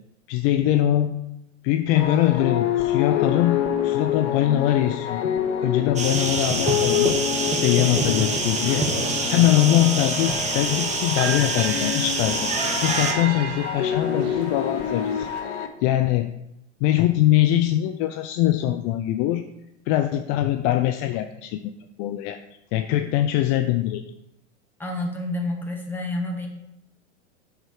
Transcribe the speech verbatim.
Biz de gidelim oğlum. Büyük penguen öldürelim. Suya atalım. Suda da balinalar yesin. Önceden balinaları atlatalım. İşte yem atacağız diye. Hemen ondan sonra belki bir darbe yaparız yani çıkardı. Bu saatten sonra size paşanın da size davanız veririz. Yani mecbur dinleyeceksiniz yoksa sizin de son gibi olur. Birazcık daha böyle darbesel yaklaşırdım ben bu olaya. Yani kökten çözerdim direkt. Anladım, demokrasiden yana değil.